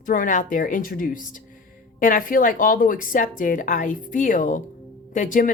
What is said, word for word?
thrown out there, introduced. And I feel like although accepted, I feel that Gemini